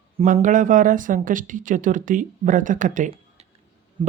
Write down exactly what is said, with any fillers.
ಮಂಗಳವಾರ ಸಂಕಷ್ಟಿ ಚತುರ್ಥಿ ವ್ರತಕಥೆ.